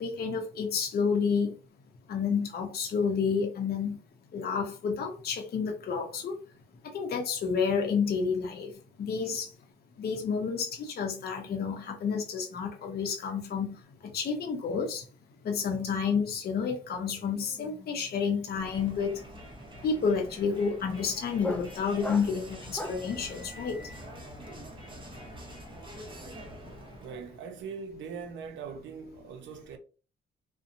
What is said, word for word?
We kind of eat slowly and then talk slowly and then laugh without checking the clock. So I think that's rare in daily life. These these moments teach us that you know happiness does not always come from achieving goals, but sometimes you know it comes from simply sharing time with people actually who understand you without even giving them explanations, right? Right. I feel day and night outing also strengthens